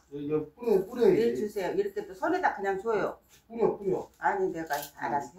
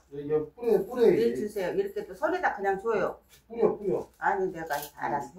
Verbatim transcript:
뿌려 뿌려. 일 주세요. 이렇게 또 손에다 그냥 줘요. 뿌려 뿌려. 아니 내가 알았어.